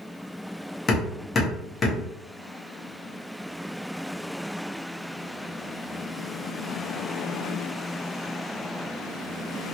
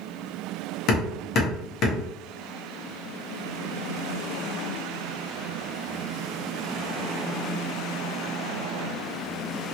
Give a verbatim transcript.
(no speech)